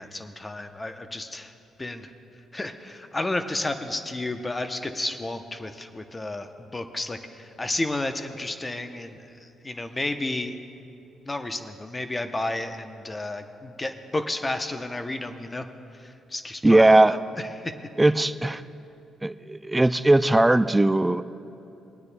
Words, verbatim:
at some time. I, I've just been, I don't know if this happens to you, but I just get swamped with, with uh, books. Like I see one that's interesting and, you know, maybe, not recently, but maybe I buy it and uh, get books faster than I read them, you know? Just keeps yeah, it's, it's, it's hard to